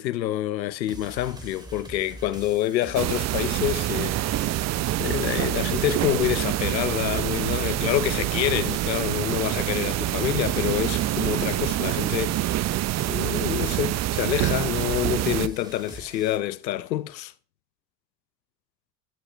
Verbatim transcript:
decirlo así más amplio, porque cuando he viajado a otros países eh, la, la gente es como muy desapegada, muy, ¿no? Claro que se quieren, claro, no vas a querer a tu familia, pero es como otra cosa, la gente no sé, se aleja, no, no tienen tanta necesidad de estar juntos.